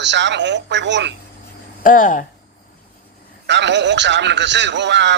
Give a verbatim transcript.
สามหกไปพุ่นเออสามหกหกสามนั่นก็ซื้อเพราะว่า